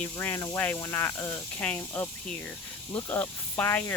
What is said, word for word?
It ran away when I uh, came up here. Look up fire